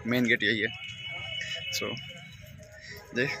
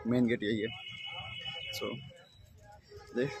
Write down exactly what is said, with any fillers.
Main gate यही है। सो so, देख